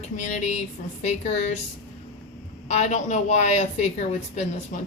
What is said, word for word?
community from fakers. I don't know why a faker would spend this much